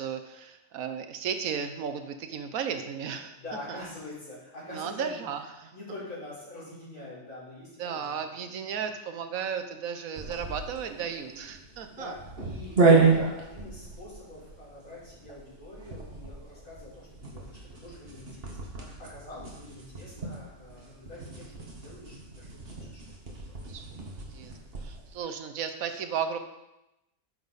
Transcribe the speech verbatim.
э, сети могут быть такими полезными. Да, оказывается оказывается, Надо же. они не только нас разъединяют, да, но есть и Да, польза. объединяют, помогают и даже зарабатывать дают. Да, и Right. это один из способов, а, набрать себе аудиторию и рассказывать о том, что ты делаешь, чтобы тоже людям интересно. Как оказалось, людям интересно, а, наблюдать за тем, что ты делаешь, даже не пишешь, что ты хочешь делать. Супер. Слушай, ну тебе спасибо огромное.